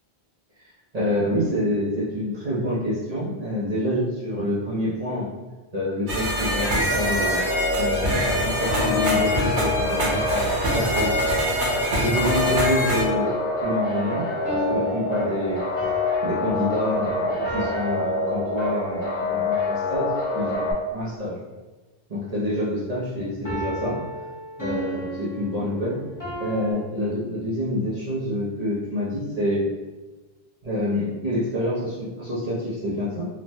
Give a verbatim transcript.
Euh, oui, c'est, c'est une très bonne question. Euh, déjà, sur le premier point, euh, le fait que j'arrive à euh, faire sortir de l'université à dix-sept ans, ça, c'est, c'est quelque chose que j'aide énormément parce que la plupart des, des candidats qui sont comme toi en, en ton stade, ils ont un stage. Donc, tu as déjà deux stages, c'est c'est déjà ça. Euh, c'est une bonne nouvelle. Euh, la, deux- la deuxième des choses que tu m'as dit, c'est euh, l'expérience asso- associative, c'est bien ça?